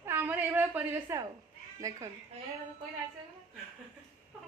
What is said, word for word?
ଆମର ଏଇଭଳିଆ ପରିବେଶ ଆଉ ଦେଖନ୍ତୁ